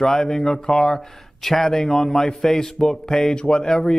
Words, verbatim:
driving a car, chatting on my Facebook page, whatever you